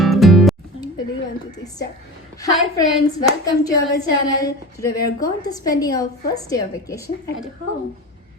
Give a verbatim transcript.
Ready, one, two, three, start. Hi friends, welcome to our channel. Today we are going to spending our first day of vacation at, at home.